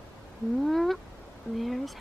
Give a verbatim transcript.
Mm, there's